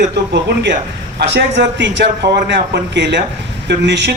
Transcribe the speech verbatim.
तो बघून घ्या. अशा जर तीन चार फवारण्या आपण केल्या तर निश्चित